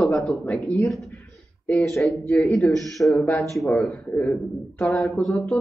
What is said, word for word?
hallgatott meg, írt, és egy idős bácsival találkozott ott,